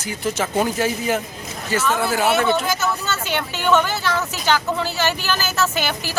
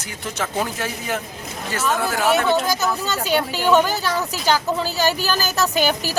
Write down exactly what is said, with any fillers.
ਇੱਥੋਂ ਚੱਕ ਹੋਣੀ ਚਾਹੀਦੀ ਆ ਜਿਸ ਤਰ੍ਹਾਂ ਦੇ ਰਾਹ ਦੇ ਵਿੱਚ ਸੇਫਟੀ ਹੋਵੇ ਜਾਂ ਅਸੀਂ ਚੱਕ ਹੋਣੀ ਚਾਹੀਦੀ ਆ, ਨਹੀਂ ਤਾਂ ਸੇਫਟੀ